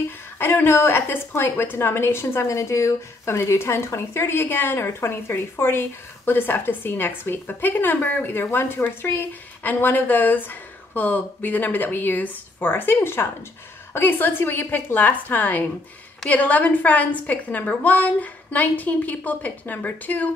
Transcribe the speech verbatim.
I don't know at this point what denominations I'm going to do. If I'm going to do ten, twenty, thirty again, or twenty, thirty, forty, we'll just have to see next week. But pick a number, either one, two, or three, and one of those will be the number that we use for our savings challenge. Okay, so let's see what you picked last time. We had eleven friends pick the number one, nineteen people picked number two,